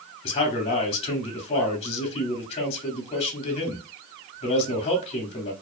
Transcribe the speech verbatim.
His haggard eyes turned to Defarge as if he would have transferred the question to him, but as no help came from that